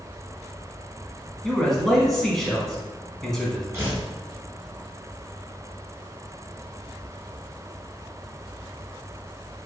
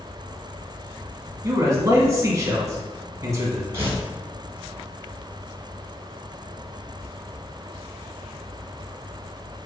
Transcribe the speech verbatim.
"You're as light as seashells," answered the Snail.